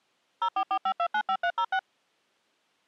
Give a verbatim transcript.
(no speech)